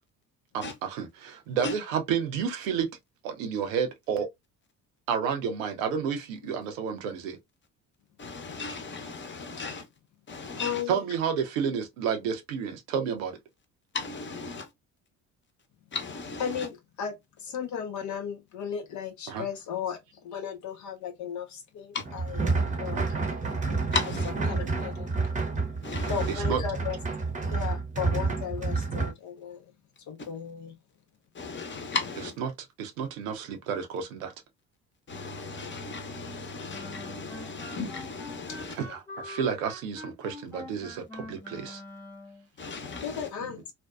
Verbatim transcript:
Um, uh, does it happen? Do you feel it on- in your head or around your mind? I don't know if you, you understand what I'm trying to say. Tell me how the feeling is, like the experience. Tell me about it. I mean, I, sometimes when I'm really like stressed uh-huh. or when I don't have like enough sleep, I have some kind of headache. But it's once not... I rested, yeah, but once I rested, and then it's going away. It's not, it's not enough sleep that is causing that. I feel like asking you some questions, but this is a public place. You can ask.